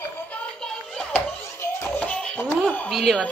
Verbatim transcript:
Uh, Billy va.